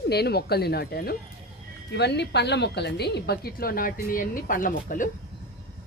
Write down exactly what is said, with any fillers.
నేను మొక్కల్ని నాటాను. ఇవన్నీ పండ్ల మొక్కలండి. ఈ బకెట్లో నాటినవన్నీ పండ్ల మొక్కలు.